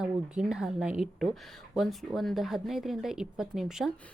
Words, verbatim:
ನಾವು ಗಿಣ್ಣು ಹಾಲನ್ನ ಇಟ್ಟು ಒಂದು ಒಂದು ಹದಿನೈದರಿಂದ ಇಪ್ಪತ್ತು ನಿಮಿಷ